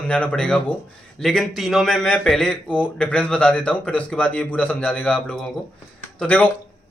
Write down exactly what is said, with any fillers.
समझाना पड़ेगा वो, लेकिन तीनों में मैं पहले वो डिफरेंस बता देता हूँ, फिर उसके बाद ये पूरा समझा देगा आप लोगों को। तो देखो